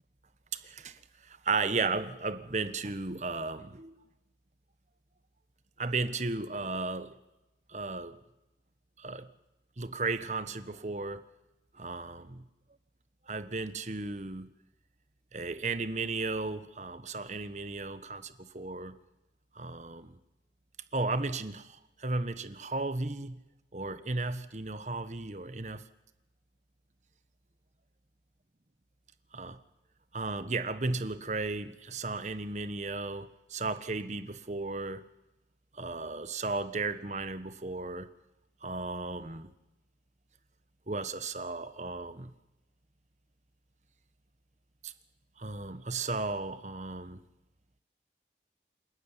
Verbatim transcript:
Uh, yeah, I've, I've been to um, I've been to uh, uh, uh, Lecrae concert before. Um, I've been to a Andy Mineo um, saw Andy Mineo concert before. Um, oh, I mentioned have I mentioned Halvey or N F? Do you know Halvey or N F? Uh, um, yeah, I've been to Lecrae. Saw Andy Mineo. Saw K B before. Uh, saw Derek Minor before. Um, who else I saw? Um, um, I saw. Um,